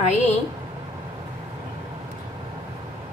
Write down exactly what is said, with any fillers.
Aí